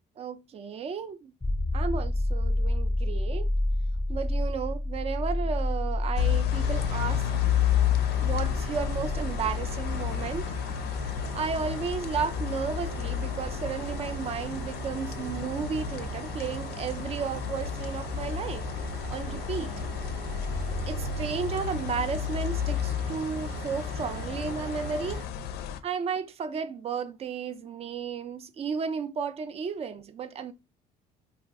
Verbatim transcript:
Okay, I'm also doing great. But you know, whenever uh, I people ask what's your most embarrassing moment, I always laugh nervously because suddenly my mind becomes movie theater playing every awkward scene of my life on repeat. It's strange how embarrassment sticks to so strongly in my memory. I might forget birthdays, names, even important events, but